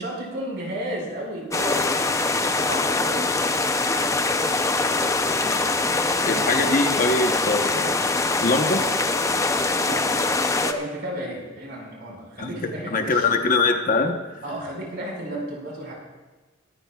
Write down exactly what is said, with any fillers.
شرط يكون جهاز قوي. الحاجه دي طيب لمبه متكامله ايه بعيد عن الحوار ده. خليك انا كده انا كده بعدت. اه خليك ناحيه اللابتوبات والحاجات